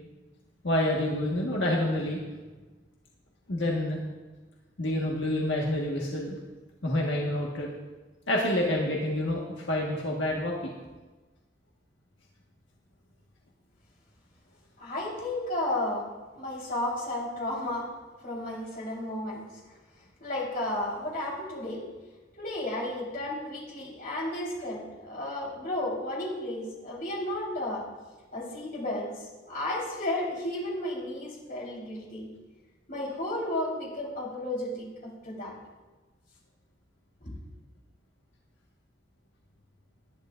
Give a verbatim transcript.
why are you going, you know, diagonally? Then the, you know, blue imaginary whistle when I noted. I feel like I'm getting, you know, fined for bad walking. I think uh, my socks have trauma from my sudden moments. Like uh, what happened today? Today I turned quickly and they screamed, uh, "Bro, warning please! Uh, we are not uh, uh, seat belts." I swear, even my knees felt guilty. My whole walk became apologetic after that.